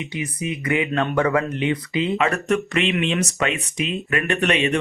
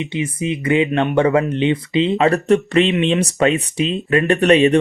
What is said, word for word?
D C great number one leaf tea, அடுத்து premium spice tea. ரெண்டுத்துல எது